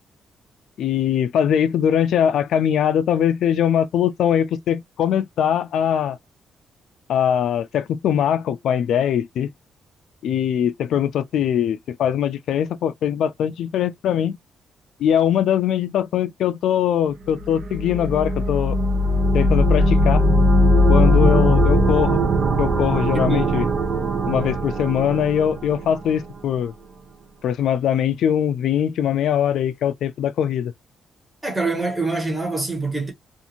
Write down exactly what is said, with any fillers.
E fazer isso durante a, a caminhada talvez seja uma solução aí para você começar a, a se acostumar com, com a ideia em si. E você perguntou se, se faz uma diferença, pô, fez bastante diferença para mim. E é uma das meditações que eu tô, que eu tô seguindo agora, que eu tô tentando praticar quando eu, eu corro. Eu corro geralmente Tipo, uma vez por semana e eu, eu faço isso por aproximadamente uns vinte uma meia hora aí, que é o tempo da corrida. é, cara, eu ima- eu imaginava assim, porque